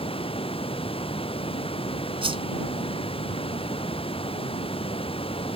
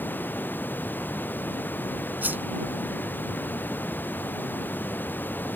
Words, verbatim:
(no speech)